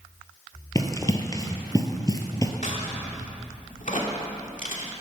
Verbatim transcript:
(no speech)